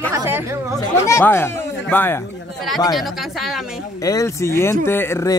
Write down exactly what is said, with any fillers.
vamos a hacer? Vaya, vaya. Espérate, ya no cansada, me. El siguiente